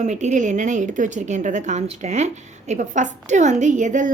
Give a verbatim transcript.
Material என்னென்ன எடுத்து வச்சுருக்கேன்றதை காமிச்சிட்டேன். இப்போ ஃபஸ்ட்டு வந்து எதெல்லாம்